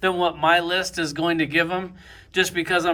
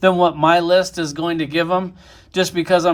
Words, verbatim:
than what my list is going to give them, just because I'm